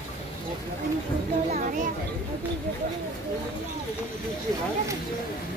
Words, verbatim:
ला रहे हैं।